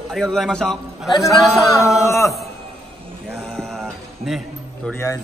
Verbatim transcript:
ありがとうございました。ありがとうございました。いやーね、とりあえず